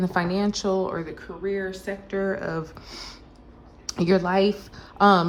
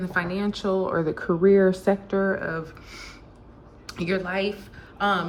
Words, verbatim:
the financial or the career sector of your life. Um,